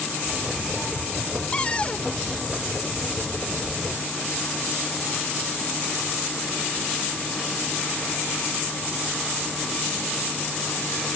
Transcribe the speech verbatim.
(no speech)